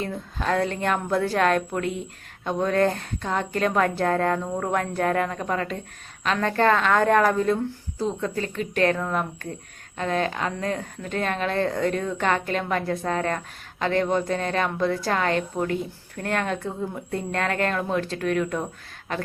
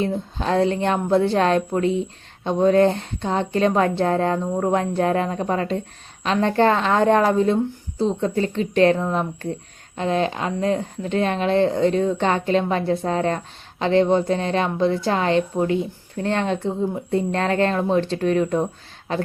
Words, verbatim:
അതല്ലെങ്കിൽ അമ്പത് ചായപ്പൊടി, അതുപോലെ കാക്കിലും പഞ്ചാര, നൂറ് പഞ്ചാര എന്നൊക്കെ പറഞ്ഞിട്ട് അന്നൊക്കെ ആ ഒരളവിലും തൂക്കത്തിൽ കിട്ടുമായിരുന്നു നമുക്ക്. അതെ, അന്ന് എന്നിട്ട് ഞങ്ങൾ ഒരു കാക്കിലും പഞ്ചസാര, അതേപോലെ തന്നെ ഒരു അമ്പത് ചായപ്പൊടി, പിന്നെ ഞങ്ങൾക്ക് തിന്നാനൊക്കെ ഞങ്ങൾ മേടിച്ചിട്ട് വരും കേട്ടോ. അത്